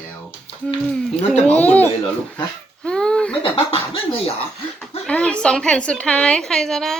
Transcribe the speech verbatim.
แล้วนี่น้องจะเหมาหมดเลยเหรอลูกฮะไม่แบ่งป้าป๋าบ้างเลยเหรออ่ะสองแผ่นสุดท้ายใครจะได้